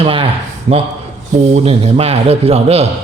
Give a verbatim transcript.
มาเนาะปูหนึ่งให้มาเด้อพี่น้องเด้อ